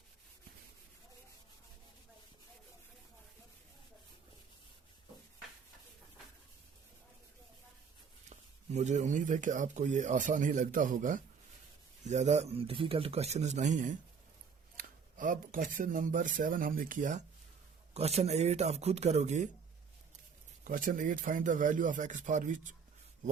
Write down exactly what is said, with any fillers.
मुझे उम्मीद है कि आपको ये आसान ही लगता होगा, ज़्यादा डिफ़िकल्ट क्वेश्चंस नहीं है। अब क्वेश्चन नंबर सेवन हमने किया। क्वेश्चन एट आप खुद करोगे। Question eight, find the value of x for which